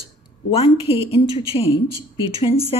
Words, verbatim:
one key interchange between